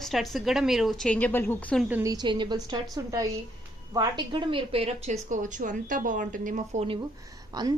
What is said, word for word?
Studs కూడా మీరు changeable hooks ఉంటుంది, చేంజబుల్ స్టడ్స్ ఉంటాయి, వాటికి కూడా మీరు పేరప్ చేసుకోవచ్చు. అంతా బాగుంటుంది. మా ఫోన్ ఇవ్వు.